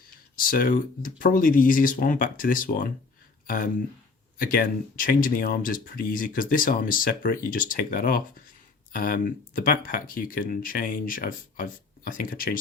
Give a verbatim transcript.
So the, probably the easiest one, back to this one. Um, again, changing the arms is pretty easy because this arm is separate. You just take that off. Um, the backpack you can change. I've, I've, I think I changed